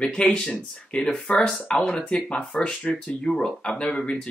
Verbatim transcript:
Vacations. Okay, the first, I want to take my first trip to Europe. I've never been to